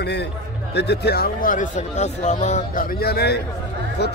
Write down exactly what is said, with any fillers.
ने जिथे आम मारे संगतां सलावां कर रही ने।